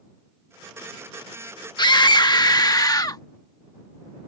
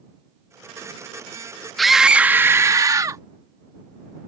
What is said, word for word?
(no speech)